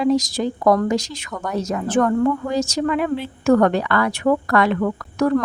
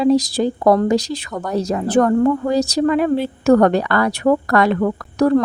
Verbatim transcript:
নিশ্চয়ই কম বেশি সবাই জানো, জন্ম হয়েছে মানে মৃত্যু হবে, আজ হোক কাল হোক। তোর